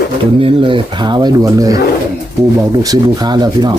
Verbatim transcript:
ตัวเน้นเลยหาไว้ด่วนเลยปูบอกลูกศิษย์ลูกค้าแล้วพี่น้อง